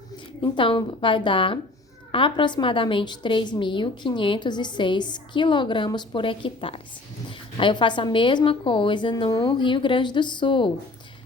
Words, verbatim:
Então, vai dar aproximadamente três mil quinhentos e seis quilogramas por hectare. Aí eu faço a mesma coisa no Rio Grande do Sul.